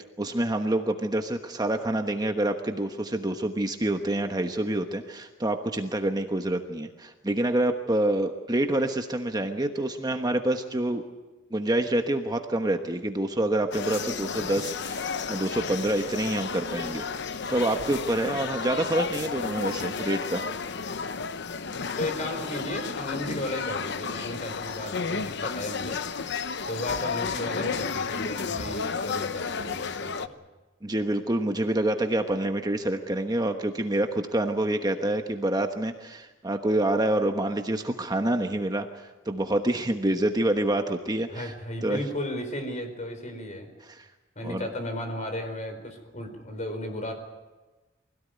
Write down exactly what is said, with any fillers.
उसमें हम लोग अपनी तरफ से सारा खाना देंगे। अगर आपके दो सौ से दो सौ बीस भी होते हैं या ढाई सौ भी होते हैं तो आपको चिंता करने की कोई ज़रूरत नहीं है। लेकिन अगर आप प्लेट वाले सिस्टम में जाएंगे तो उसमें हमारे पास जो गुंजाइश रहती है वो बहुत कम रहती है, कि दो सौ अगर आपने बोला तो दो सौ दस या दो सौ पंद्रह इतने ही हम कर पाएंगे। तो अब आपके ऊपर है, और ज़्यादा फर्क नहीं है दोनों में वैसे रेट का। तो एक काम कीजिए, अनलिमिटेड वाला ही कर दीजिए। तो वो आप अनलिमिटेड वाला। जी बिल्कुल, मुझे भी लगा था कि आप अनलिमिटेड सेलेक्ट करेंगे, और क्योंकि मेरा खुद का अनुभव ये कहता है कि बारात में आ, कोई आ रहा है और मान लीजिए उसको खाना नहीं मिला तो बहुत ही बेइज्जती वाली बात होती है। हाँ भाई, तो बिल्कुल इसीलिए तो इसीलिए मैं नहीं और चाहता मेहमान हमारे हमें कुछ उल्ट मतलब उन्हें बुरा